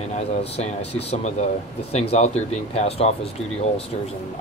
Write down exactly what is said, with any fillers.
And as I was saying, I see some of the, the things out there being passed off as duty holsters, and